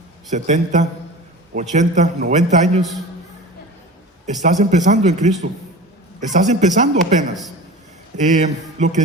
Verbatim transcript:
setenta, ochenta, noventa años, estás empezando en Cristo, estás empezando apenas. Eh, lo que